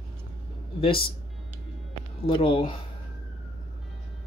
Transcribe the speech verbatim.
this little